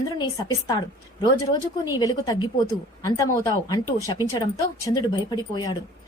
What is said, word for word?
చంద్రుని శపిస్తాడు. రోజు రోజుకు నీ వెలుగు తగ్గిపోతూ అంతమవుతావు అంటూ శపించడంతో చంద్రుడు భయపడిపోయాడు.